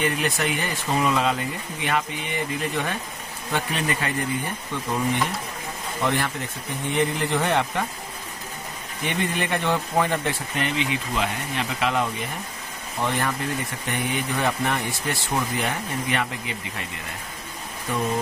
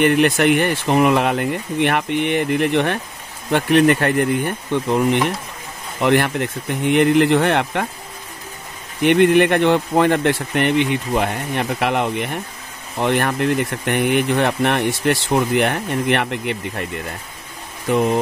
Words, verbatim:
ये रिले सही है, इसको हम लोग लगा लेंगे क्योंकि यहाँ पे ये रिले जो है पूरा क्लीन दिखाई दे रही है, कोई प्रॉब्लम नहीं है। और यहाँ पे देख सकते हैं ये रिले जो है आपका, ये भी रिले का जो है पॉइंट आप देख सकते हैं, ये भी हीट हुआ है, यहाँ पे काला हो गया है। और यहाँ पे भी देख सकते हैं ये जो है अपना स्पेस छोड़ दिया है, यानी कि यहाँ पे गैप दिखाई दे रहा है। तो